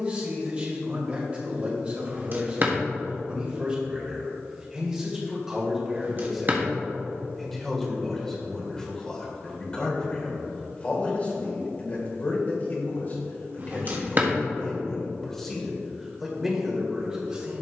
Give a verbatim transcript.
We see that she's gone back to the likeness of her brother Sahara when he first married her, and he sits for hours by her bedside and tells her about his wonderful clock, her regard for him, all his need, and that the verdict at the inquest, potentially going to be a good one, proceeded, like many other verdicts, with the same calmness.